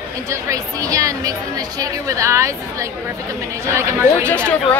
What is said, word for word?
And just raicilla and mixed in the shaker with ice is like perfect combination. Like a margarita. Or just over